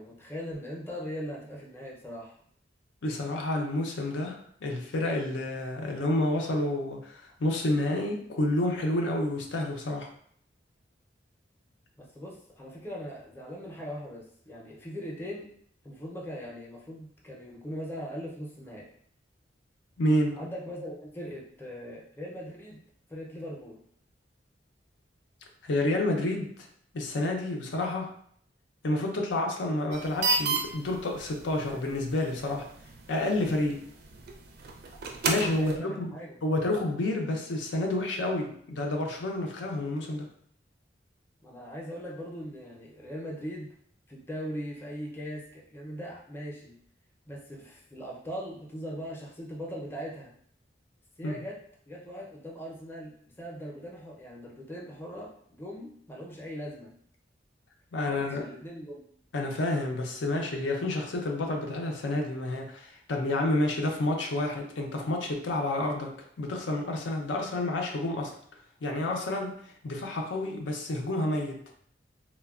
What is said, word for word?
متخيل ان انتر هي اللي هتبقى في النهائي بصراحه. بصراحة الموسم ده الفرق اللي اللي هم وصلوا نص النهائي كلهم حلوين قوي ويستاهلوا بصراحة. بس بص على فكره انا زعلان من حاجه واحده بس، يعني في فرقتين المفروض ما كان يعني المفروض كانوا يكونوا مثلا على الاقل في نص النهائي. مين؟ عندك مثلا فرقه آه، ريال مدريد، فرقه ليفربول. هي ريال مدريد السنة دي بصراحة المفروض تطلع أصلا ما ما تلعبش دور ستاشر بالنسبة لي بصراحة. أقل فريق ماشي، هو انا تاريخه معاك. هو تاريخه كبير بس السنة دي وحشة قوي. ده ده برشلونة اللي فخرهم الموسم ده. ما انا عايز اقول لك برضو ان يعني ريال مدريد في الدوري في اي كاس ك- يعني ده ماشي، بس في الابطال بتظهر بقى شخصيه البطل بتاعتها. بس هي مم. جت جت وقعت قدام ارسنال بسبب ضربتين حر، يعني ضربتين حره جم ما لهمش اي لازمه، خلصوا أنا الاثنين جم. انا فاهم بس ماشي، هي فين شخصية البطل بتاعتها السنة دي؟ ما هي طب يا عم ماشي، ده في ماتش واحد، انت في ماتش بتلعب على ارضك بتخسر من ارسنال. ده ارسنال معاش هجوم اصلا. يعني ايه ارسنال؟ دفاعها قوي بس هجومها ميت.